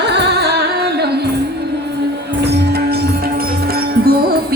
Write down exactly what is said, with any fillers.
Gopi